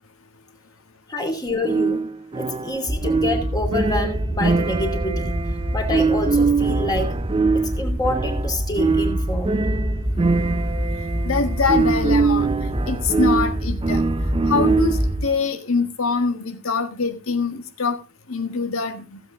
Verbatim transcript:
I hear you. It's easy to get overwhelmed by the negativity, but I also feel like it's important to stay informed. That's the dilemma. It's not it. How to stay informed without getting stuck into the